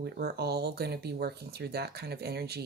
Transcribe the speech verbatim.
We're all going to be working through that kind of energy.